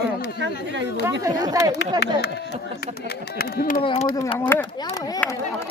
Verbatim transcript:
깡패가 이거. 깡패 이빨 이빨. 기분 나가 양호해 양호해. 양호해.